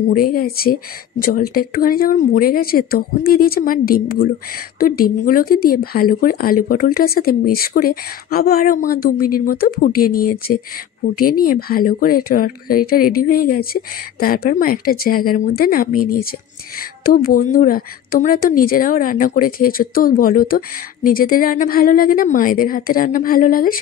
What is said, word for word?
মরে গেছে, জলটা একটুখানি যখন মরে গেছে তখন দিয়ে দিয়েছে মা ডিমগুলো। তো ডিমগুলোকে দিয়ে ভালো করে আলু পটলটার সাথে মিক্স করে আবারও মা দু মিনিট মতো ফুটিয়ে নিয়েছে। ফুটিয়ে নিয়ে ভালো করে তরকারিটা রেডি হয়ে গেছে। তারপর মা একটা জায়গার মধ্যে নামিয়ে নিয়েছে। তো বন্ধুরা, তোমরা তো নিজেরাও রান্না করে খেয়েছো, তো বলো তো নিজেদের রান্না ভালো লাগে না মায়েদের হাতে রান্না ভালো লাগে?